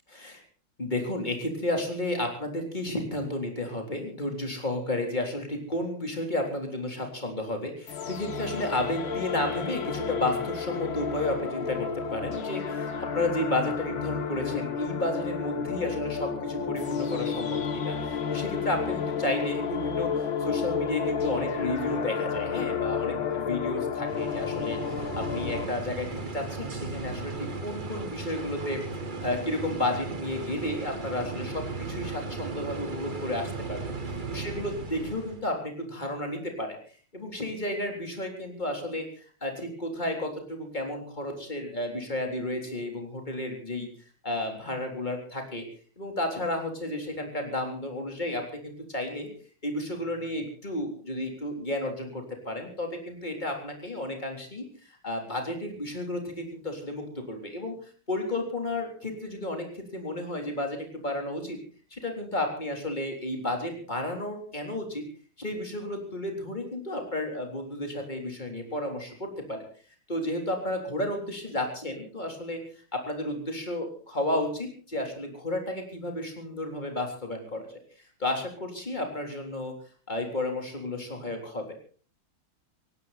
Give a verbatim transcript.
দেখুন, এক্ষেত্রে আসলে আপনাদেরকেই সিদ্ধান্ত নিতে হবে ধৈর্য সহকারে যে আসলে ঠিক কোন বিষয়টি আপনাদের জন্য স্বাচ্ছন্দ্য হবে। সেক্ষেত্রে আসলে আবেগ দিয়ে না ভেবে কিছুটা বাস্তবসম্মত উপায়েও আপনি চিন্তা করতে পারেন যে, আপনারা যেই বাজেটটা নির্ধারণ করেছেন, এই বাজেটের মধ্যেই আসলে সবকিছু পরিপূর্ণ করা সম্ভব কিনা। তো সেক্ষেত্রে আপনি কিন্তু চাইলে বিভিন্ন সোশ্যাল মিডিয়ায় কিন্তু অনেক রিভিউ দেখা যায়, হ্যাঁ? বা অনেক ভিডিওস থাকে যে আসলে আপনি একটা জায়গায় যেতে চাচ্ছেন, সেখানে আসলে ঠিক কোন, কোন বিষয়গুলোতে আ কিরকম বাজেট নিয়ে গেলে আপনারা আসলে সবকিছুই স্বাচ্ছন্দ্যভাবে উপভোগ করে আসতে পারবেন। তো সেগুলো দেখেও কিন্তু আপনি একটু ধারণা নিতে পারেন এবং সেই জায়গার বিষয় কিন্তু আসলে আ ঠিক কোথায় কতটুকু কেমন খরচের অ্যা বিষয়াদি রয়েছে এবং হোটেলের যেই আ ভাড়াগুলা থাকে এবং তাছাড়া হচ্ছে যে সেখানকার দাম-দর অনুযায়ী আপনি কিন্তু চাইলেই এই বিষয়গুলো নিয়ে একটু যদি একটু জ্ঞান অর্জন করতে পারেন, তবে কিন্তু এটা আপনাকে অনেকাংশেই আ বাজেটের বিষয়গুলো থেকে কিন্তু আসলে মুক্ত করবে এবং পরিকল্পনার ক্ষেত্রে যদি অনেক ক্ষেত্রে মনে হয় যে বাজেট একটু বাড়ানো উচিত, সেটা কিন্তু আপনি আসলে এই বাজেট বাড়ানো কেন উচিত, সেই বিষয়গুলো তুলে ধরে কিন্তু আপনার আ বন্ধুদের সাথে এই বিষয় নিয়ে পরামর্শ করতে পারেন। তো যেহেতু আপনারা ঘোরার উদ্দেশ্যে যাচ্ছেন, তো আসলে আপনাদের উদ্দেশ্য হওয়া উচিত যে আসলে ঘোরাটাকে কিভাবে সুন্দরভাবে বাস্তবায়ন করা যায়। তো আশা করছি আপনার জন্য আ এই পরামর্শগুলো সহায়ক হবে।